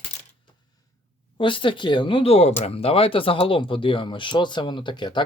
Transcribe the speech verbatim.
Ось таке. Ну добре, давайте загалом подивимось, що це воно таке. Так?